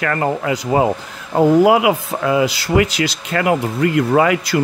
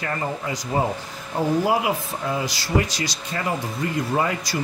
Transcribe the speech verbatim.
channel as well. A lot of uh, switches cannot rewrite to